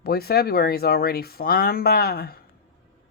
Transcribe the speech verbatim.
Boy, February is already flying by.